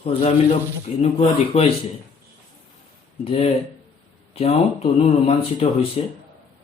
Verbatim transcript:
সজামিলক এনেকুৱা দেখুৱাইছে যে তেওঁ তনু ৰোমাঞ্চিত হৈছে